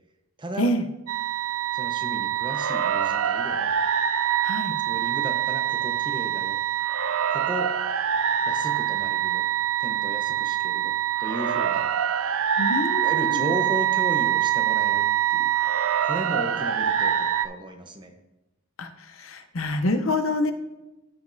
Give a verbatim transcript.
ただ、ええ。その趣味に詳しい友人がいれば、はい。ツーリングだったらここ綺麗だよ、ここ安く泊まれるよ、テント安く敷けるよという風な、うーいわゆる情ん。報共有をしてもらえるっていう、これも大きなメリットだと僕は思いますね。あ、なるほどね。